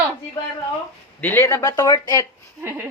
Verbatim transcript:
Dili na ba to worth it?